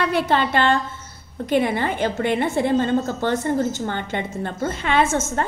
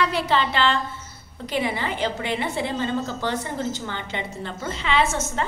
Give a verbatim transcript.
Have a కాటా. ఓకేనా? ఎప్పుడైనా సరే మనం ఒక పర్సన్ గురించి మాట్లాడుతున్నప్పుడు హ్యాస్ వస్తుందా